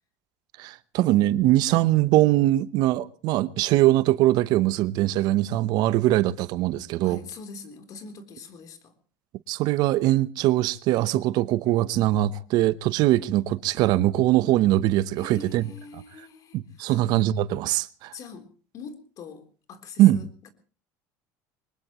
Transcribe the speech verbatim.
多分ね、に、さんぼんが、まあ、主要なところだけを結ぶ電車がに、さんぼんあるぐらいだったと思うんですけはい、ど、そうですね。私の時そうでした。それが延長して、あそことここが繋がって、途中駅のこっちから向こうの方に伸びるやつが増えてて、みたいな、そんな感じになってます。じゃあ、もっとアクセスうん。